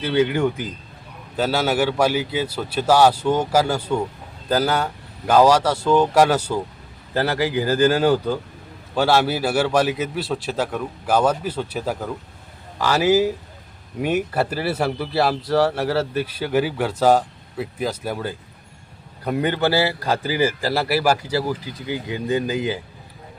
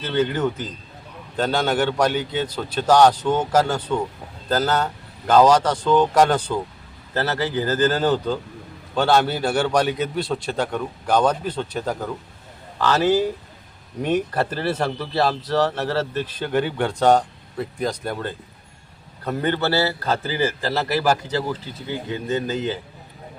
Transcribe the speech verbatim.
ती वेगळी होती. त्यांना नगरपालिकेत स्वच्छता असो का नसो, त्यांना गावात असो का नसो, त्यांना काही घेणं देणं नव्हतं. पण आम्ही नगरपालिकेत बी स्वच्छता करू, गावात बी स्वच्छता करू. आणि मी खात्रीने सांगतो की आमचा नगराध्यक्ष गरीब घरचा व्यक्ती असल्यामुळे खंबीरपणे खात्रीने त्यांना काही बाकीच्या गोष्टीची काही घेणदेण नाही आहे.